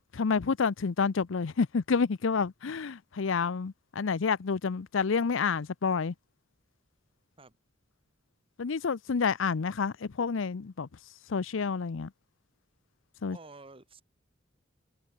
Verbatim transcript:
ทำไมพูดตอนถึงตอนจบเลย ก็มีก็แบบพยายามอันไหนที่อยากดูจะจะเลี่ยงไม่อ่านสปอยครับแล้วนี่ส่วนใหญ่อ่านไหมคะไอ้พวกในแบบโซเชียลอะไรเงี้ยโซ